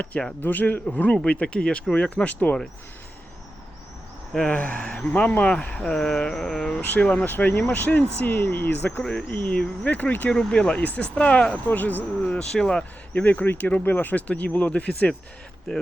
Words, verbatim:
Дуже грубий такий, я ж кажу, як на штори. Е, мама е, шила на швейній машинці, і, закр... і викройки робила, і сестра теж шила і викройки робила, щось тоді було дефіцит.